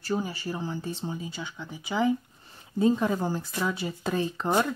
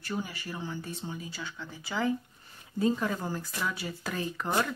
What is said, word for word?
și romantismul din ceașca de ceai, din care vom extrage trei cărți.